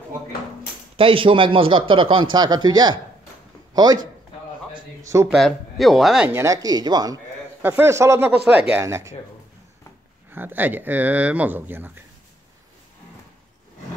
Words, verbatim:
Oké. Te is jó megmozgattad a kancákat, ugye? Hogy? Szuper. Jó, hát menjenek, így van. Mert felszaladnak, azt legelnek. Hát egy, ö, mozogjanak.